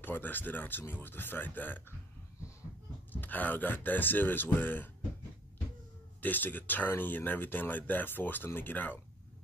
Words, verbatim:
part that stood out to me was the fact that how it got that serious where district attorney and everything like that forced them to get out.